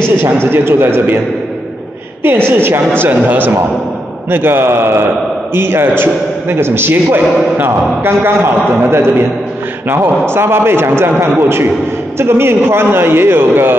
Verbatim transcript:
视墙直接坐在这边，电视墙整合什么？那个衣呃那个什么鞋柜啊，刚刚好整合在这边。然后沙发背墙这样看过去，这个面宽呢也有个